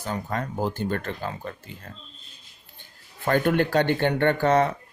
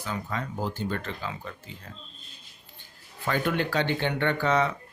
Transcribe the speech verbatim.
कम खाएं, बहुत ही बेटर काम करती है। फाइटोलैक्कार्डिकेंड्रा का